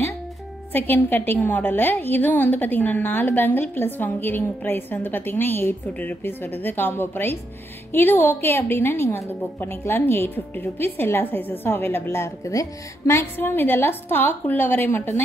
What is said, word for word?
Second cutting model. இதுவும் வந்து பாத்தீங்கன்னா நாலு பேங்கிள் பிளஸ் வங்கிரிங் பிரைஸ் வந்து பாத்தீங்கன்னா எயிட் ஃபிஃப்டி ருபீஸ் வருது காம்போ பிரைஸ். இது ஓகே அப்படின்னா நீங்க வந்து புக் பண்ணிக்கலாம். எயிட் ஃபிஃப்டி ருபீஸ் எல்லா சைஸஸும் அவைலபிளா இருக்குது. மேக்ஸிமம் இதெல்லாம் ஸ்டாக் உள்ள வரை மட்டும்தான்